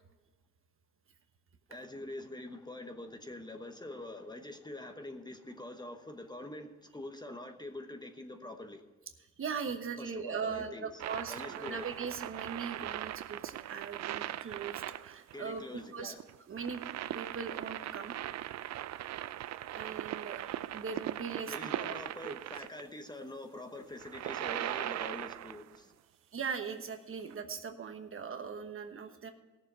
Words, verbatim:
As you raised very good point about the child labor. So uh, why just happening this because of the government schools are not able to take in the properly. Yeah, First of exactly. all, the main Uh, the things. Why cost just uh, nowadays in many government schools have been closed getting uh, closed? because Yeah. many people won't come and there will be less There is no proper people. faculties or no proper facilities available in the government schools. Yeah, exactly. That's the point. Uh, none of them